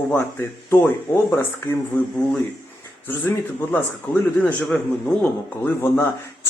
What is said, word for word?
той образ, ким ви були. Зрозумійте, будь ласка, коли людина живе в минулому, коли вона